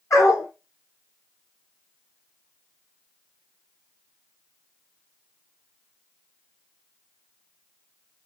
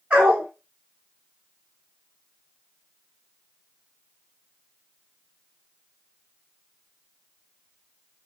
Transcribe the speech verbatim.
(no speech)